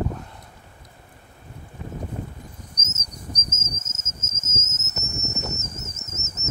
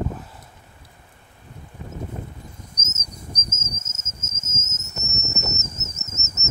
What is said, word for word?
(no speech)